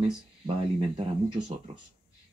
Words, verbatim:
va a alimentar a muchos otros.